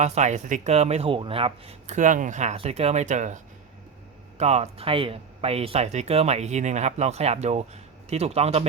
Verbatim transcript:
ใส่สติกเกอร์ไม่ถูกนะครับเครื่องหาสติกเกอร์ไม่เจอก็ให้ไปใส่สติกเกอร์ใหม่อีกทีนึงนะครับลองขยับดูที่ถูกต้องต้อง